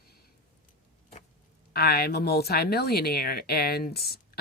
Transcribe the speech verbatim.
I'm a multimillionaire and